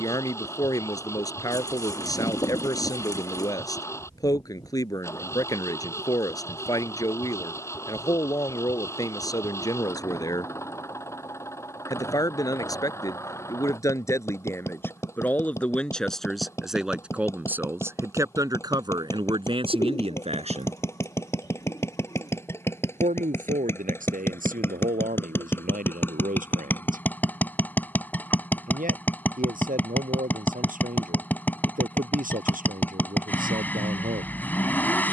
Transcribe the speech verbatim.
The army before him was the most powerful that the South ever assembled in the West. Polk and Cleburne and Breckinridge and Forrest and Fighting Joe Wheeler and a whole long roll of famous Southern generals were there. Had the fire been unexpected, it would have done deadly damage, but all of the Winchesters, as they like to call themselves, had kept under cover and were advancing Indian fashion. The corps moved forward the next day, and soon the whole army was united under Rosecrans. And yet, he had said no more than some stranger, if there could be such a stranger, would have said gone home.